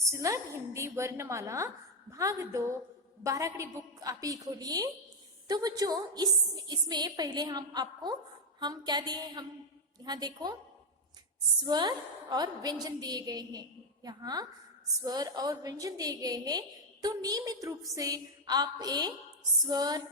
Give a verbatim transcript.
सुलभ हिंदी वर्णमाला भाग दो बाराखड़ी बुक आप ही खोलिए। तो बच्चों इस इसमें पहले हम आपको हम क्या दिए, हम यहाँ देखो स्वर और व्यंजन दिए गए हैं, यहाँ स्वर और व्यंजन दिए गए हैं। तो नियमित रूप से आप ये स्वर